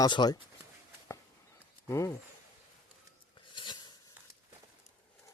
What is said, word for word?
চাষ হয়। হুম